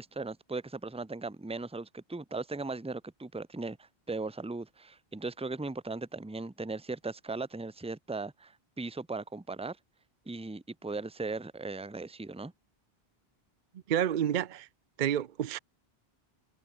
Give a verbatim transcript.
externas. Puede que esa persona tenga menos salud que tú, tal vez tenga más dinero que tú, pero tiene peor salud. Entonces creo que es muy importante también tener cierta escala, tener cierta piso para comparar y, y poder ser eh, agradecido, ¿no? Claro, y mira, te digo, uf,